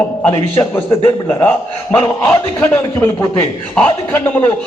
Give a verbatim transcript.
అనే విషయానికి వస్తే దేవుని బిడ్డలారా, మనం ఆది ఖండానికి వెళ్ళిపోతే ఆది ఖండములో